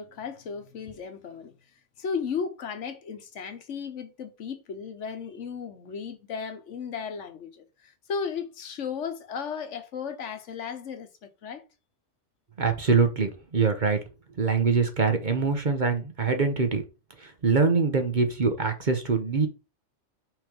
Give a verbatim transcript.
culture feels empowering. So you connect instantly with the people when you greet them in their languages. So it shows a effort as well as the respect, right? Absolutely, you're right. Languages carry emotions and identity. Learning them gives you access to deep